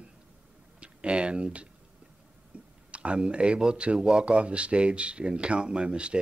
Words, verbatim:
and I'm able to walk off the stage and count my mistakes.